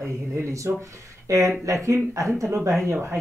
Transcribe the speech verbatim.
ay heleeliso ee laakiin arinta loo baahan yahay